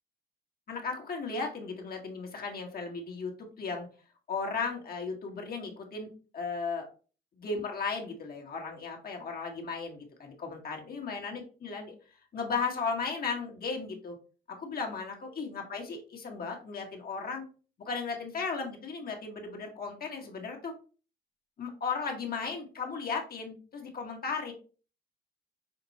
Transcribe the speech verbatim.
Anak aku kan ngeliatin gitu, ngeliatin misalkan yang film di YouTube tuh yang orang, eee, YouTuber-nya ngikutin, eee, gamer lain gitu loh, yang orang yang apa, yang orang lagi main gitu kan, dikomentarin, "Ih mainannya gila nih," ngebahas soal mainan, game gitu. Aku bilang sama anakku, "Ih ngapain sih iseng banget ngeliatin orang, bukannya ngeliatin film gitu, ini ngeliatin bener-bener konten yang sebenarnya tuh, mmm, orang lagi main kamu liatin, terus dikomentarin."